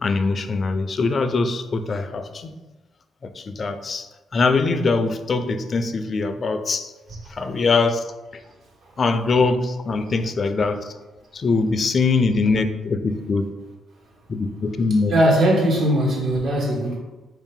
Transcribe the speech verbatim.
and emotionally. So that's just what I have to add to that. And I believe that we've talked extensively about careers and jobs and things like that. So we'll be seeing in the next episode. We'll be talking more. Yeah, thank you so much. You know, that's a good